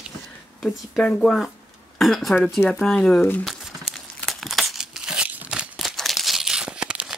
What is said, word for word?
Petit pingouin, enfin le petit lapin et le...